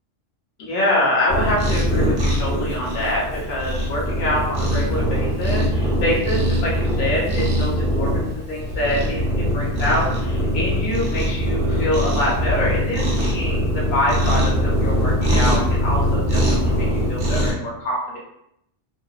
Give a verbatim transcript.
Yeah, I would have to agree with you totally on that because working out on a regular basis basis, just like you said, it's those endorphins and things that it it brings out in you, makes you feel a lot better, and then seeing the byproduct of your working out can also definitely make you feel better and more confident.